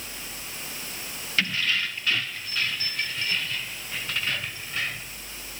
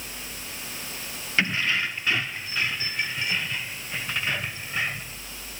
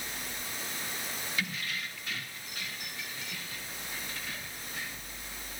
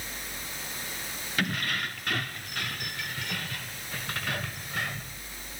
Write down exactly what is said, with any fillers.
(no speech)